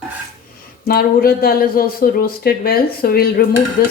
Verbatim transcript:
Now urad dal is also roasted well, so we'll remove this